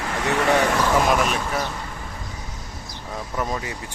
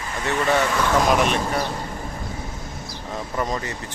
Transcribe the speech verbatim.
అది కూడా కొత్త మోడల్ లెక్క ప్రమోట్ చేయించు